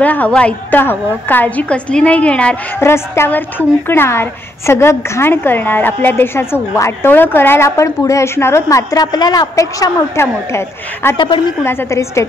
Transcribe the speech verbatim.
हवं ऐकतं हवं, काळजी कसली नाही घेणार, रस्त्यावर थुंकणार, सगळं घाण करणार, आपल्या देशाचं वाटोळं करायला आपण पुढे असणार आहोत. मात्र आपल्याला अपेक्षा मोठ्या मोठ्या आहेत. आता पण मी कुणाचा तरी स्टेट